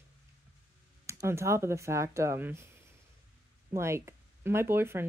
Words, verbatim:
on top of the fact, um, like, my boyfriend